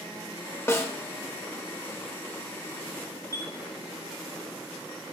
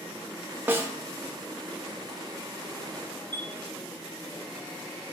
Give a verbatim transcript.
(no speech)